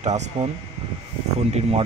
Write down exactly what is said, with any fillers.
touch phone ফোনটির model